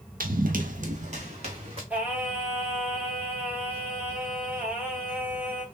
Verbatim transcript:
(no speech)